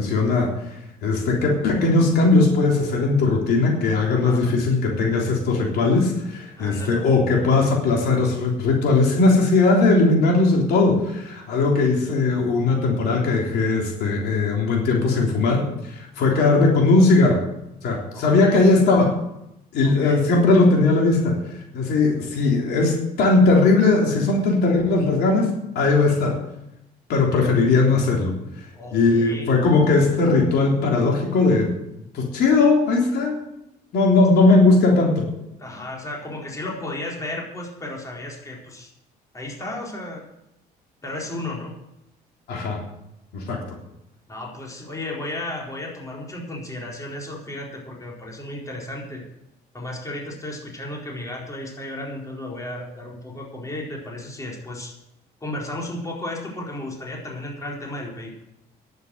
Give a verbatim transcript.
menciona, este, ¿qué pequeños cambios puedes hacer en tu rutina que hagan más difícil que tengas estos rituales? Este, o que puedas aplazar esos rituales sin necesidad de eliminarlos del todo. Algo que hice una temporada que dejé este, eh, un buen tiempo sin fumar fue quedarme con un cigarro. O sea, sabía que ahí estaba y eh, siempre lo tenía a la vista. Así, si es tan terrible, si son tan terribles las ganas, ahí va a estar. Pero preferiría no hacerlo. Y fue como que este ritual paradójico de, pues chido, ahí está. No, no, no me angustia tanto. Ajá, o sea, como que sí lo podías ver, pues, pero sabías que, pues, ahí está, o sea, pero es uno, ¿no? Ajá, exacto. No, pues, oye, voy a, voy a tomar mucho en consideración eso, fíjate, porque me parece muy interesante. Nomás que ahorita estoy escuchando que mi gato ahí está llorando, entonces le voy a dar un poco de comida y te parece si después conversamos un poco de esto, porque me gustaría también entrar al tema del vape.